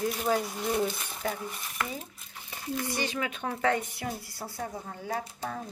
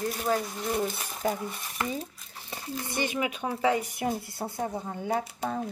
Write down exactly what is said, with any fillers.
des oiseaux aussi par ici. Mmh. Si je me trompe pas, ici on était censé avoir un lapin.